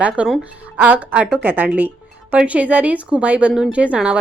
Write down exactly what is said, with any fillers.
करून आग आटोक्यात आणली, पण शेजारीच खुमाई बंधूंचे जनावर